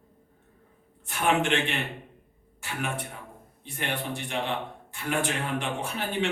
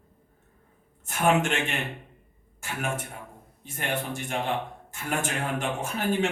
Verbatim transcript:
사람들에게 달라지라고, 이사야 선지자가 달라져야 한다고 하나님의